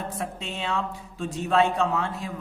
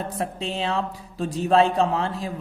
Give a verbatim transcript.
रख सकते हैं आप। तो जी वाई का मान है